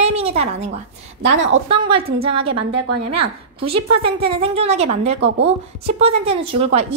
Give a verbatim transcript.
타이밍이 잘 아는 거야. 나는 어떤 걸 등장하게 만들 거냐면 구십 퍼센트는 생존하게 만들 거고 십 퍼센트는 죽을 거야.